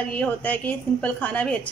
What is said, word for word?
ये होता है कि सिंपल खाना भी अच्छा